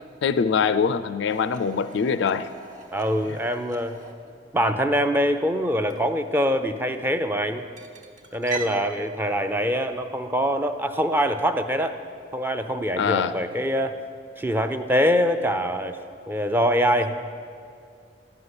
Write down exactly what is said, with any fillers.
Thế tương lai của thằng em anh nó mù mịt dữ vậy trời. Ừ, em bản thân em đây cũng gọi là có nguy cơ bị thay thế rồi mà anh, cho nên là cái thời đại này nó không có nó à, không ai là thoát được hết á, không ai là không bị ảnh hưởng à. bởi cái uh, suy thoái kinh tế với cả uh, do a i.